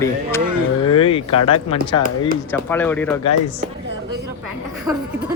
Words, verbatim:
ಏಯ್ ಖಡಕ್ ಮನುಷ್ಯ ಏಯ್ ಚಪ್ಪಾಳೆ ಹೊಡಿರೋ ಗಾಯ್ಸ್